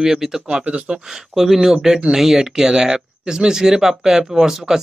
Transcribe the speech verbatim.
अभी तक वहाँ पे दोस्तों कोई भी न्यू अपडेट नहीं ऐड किया गया है। इसमें सिर्फ आपका यहाँ पे व्हाट्सएप का